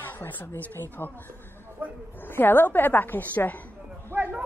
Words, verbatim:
away from these people. Yeah, a little bit of back history.